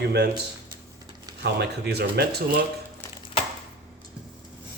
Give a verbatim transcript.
document how my cookies are meant to look.